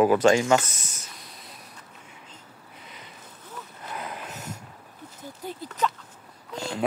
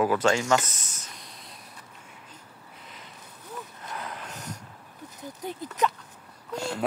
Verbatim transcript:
ありがとうございます。絶対いった。